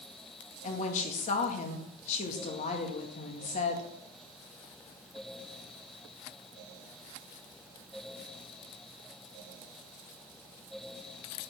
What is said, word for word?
And when she saw him, she was delighted with him and said,